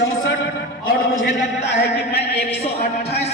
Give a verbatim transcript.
चौसठ और मुझे लगता है कि मैं एक सौ अट्ठाईस